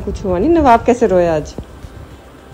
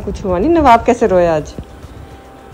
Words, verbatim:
कुछ हुआ नहीं। नवाब कैसे रोया आज?